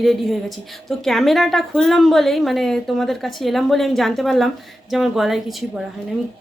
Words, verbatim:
Ready হয়ে গেছি। তো ক্যামেরাটা খুললাম বলেই মানে তোমাদের কাছে এলাম বলে আমি জানতে পারলাম যে আমার গলায় কিছুই পরা হয় না। আমি